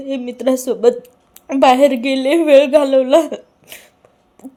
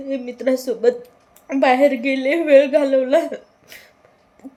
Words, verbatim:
मित्रासोबत बाहेर गेले, वेळ घालवला.